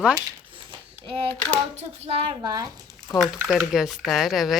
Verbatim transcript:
Var. Ee, koltuklar var. Koltukları göster, evet.